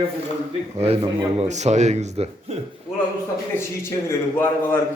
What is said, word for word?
Aynen vallahi sayenizde. Ulan usta bir de şeyi çevirelim bu arabalar.